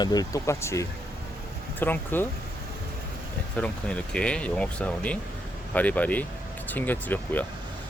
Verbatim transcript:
늘 똑같이 트렁크 네, 트렁크는 이렇게 영업사원이 바리바리 챙겨 드렸고요.